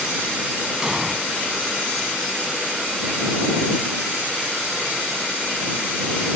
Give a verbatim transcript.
(no speech)